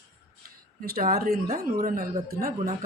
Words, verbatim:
next ಆರರಿಂದ ನೂರ ನಲ್ವತ್ತನ್ನ ಗುಣಾಕಾರ